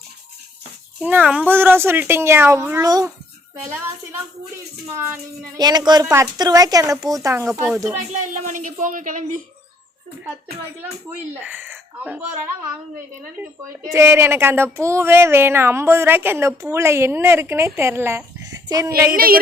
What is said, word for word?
இன்னும் ஐம்பது ரூபா சொல்லிட்டீங்க, அவ்வளோ விலைவாசிலாம் கூடிடுச்சுமா. நீங்க எனக்கு ஒரு பத்து ரூபாய்க்கு அந்த பூ தாங்க போதும். இல்லம்மா நீங்க போங்க கிளம்பி. பத்து ரூபாய்க்குலாம் பூ இல்ல, ஐம்பது ரூபா வாங்குங்க. இல்லைன்னா நீங்க போயிட்டு. சரி எனக்கு அந்த பூவே வேணாம். ஐம்பது ரூபாய்க்கு அந்த பூல என்ன இருக்குன்னே தெரியல. சரி